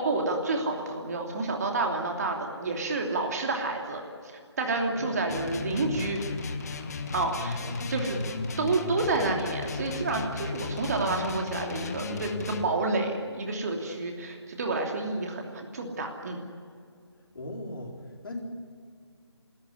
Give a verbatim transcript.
包括我的最好的朋友，从小到大玩到大的，也是老师的孩子，大家又住在邻居，哦，就是都都在那里面，所以基本上就是我从小到大生活起来的一个一个一个堡垒，一个社区，就对我来说意义很很重大，嗯。哦，那